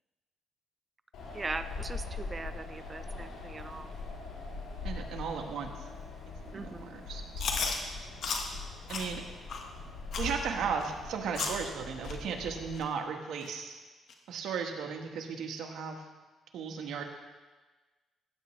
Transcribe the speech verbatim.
Yeah, it's just too bad any of that's happening at all. And and all at once. It's even Mhm. worse. I mean, we have to have some kind of storage building, though. We can't just not replace a storage building because we do still have tools and yard